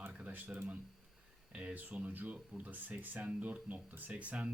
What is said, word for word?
arkadaşlarımın e, sonucu burada seksen dört nokta seksen